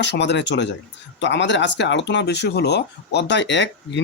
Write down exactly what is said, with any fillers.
সমাধানে চলে যাই। তো আমাদের আজকে আলোচনা বিষয় হলো অধ্যায় এক